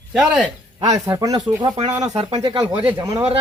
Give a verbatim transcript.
ચાલે આ સરપંચ નો છોકરો પરણાવવાનો સરપંચે કાલ હોજે જમણવાર